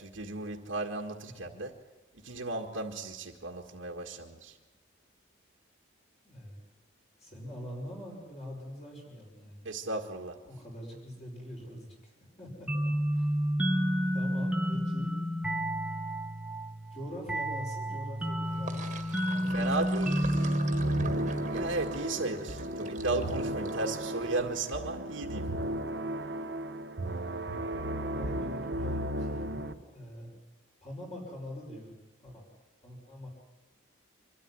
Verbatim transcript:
Türkiye Cumhuriyeti tarihini anlatırken de ikinci Mahmut'tan bir çizgi çekip anlatılmaya başlanır. Evet. Senin alanın ama rahatımızı açmayalım yani. Estağfurullah. O kadarcık biz de biliyoruz azıcık. Tamam, peki. Coğrafya nasıl? Coğrafya fena değil. Yani evet, iyi sayılır. Çok iddialı konuşmayayım, ters bir soru gelmesin ama iyi diyeyim. Panama kanalı diyor. Tamam. Panama.